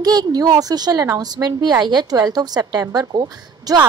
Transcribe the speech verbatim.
एक new official announcement भी आई है ट्वेल्थ ऑफ सितंबर को, जो